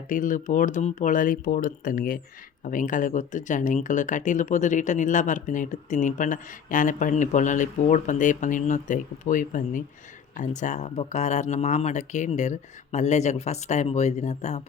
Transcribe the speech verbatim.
ಕಟೀಲು ಪೋಡ್ದು ಪೊಳಲಿ ಪೋಡುತ್ತನಿಗೆ ಅವೆಂಕಾಲೆ ಗೊತ್ತು ಜಾಣ ಎಂಕಲು ಕಟೀಲು ಪೋದು ರಿಟರ್ನ್ ಇಲ್ಲ ಬರ್ಪಿನ ಇಟ್ಟುತ್ತೀನಿ ಪಂಡ ಯಾನೆ ಪಣ್ಣಿ ಪೊಳಲಿ ಪೋಡ್ ಪಂದೆ ಪಂದು ಇನ್ನೊತ್ತೆ ಈಗ ಪೋಯಿ ಪನ್ನಿ ಅಂಚ ಬೊಕ್ಕ ಆರ್ನ ಮಾಮಡ ಕೇಂಡೇರು ಮಲ್ಲೆ ಜಗ ಫಸ್ಟ್ ಟೈಮ್ ಪೋಯ್ದಿನತ